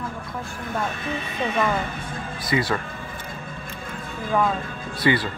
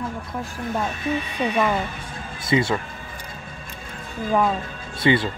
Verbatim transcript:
I have a question about who's Cesar? Caesar. Cesar. Caesar.